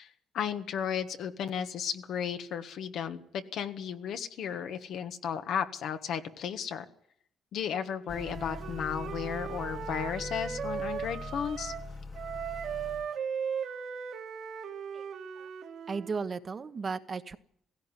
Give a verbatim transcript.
Android's openness is great for freedom, but can be riskier if you install apps outside the Play Store. Do you ever worry about malware or viruses on Android phones? I do a little, but I try